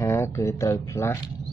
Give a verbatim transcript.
ha cứ từ plus